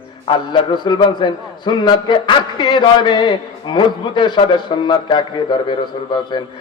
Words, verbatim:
আল্লাহর রাসূল বলেন সুন্নাতকে আঁকড়ে ধরবে, মজবুতের সাথে সুন্নাতকে আঁকড়ে ধরবে। রাসূল বলেন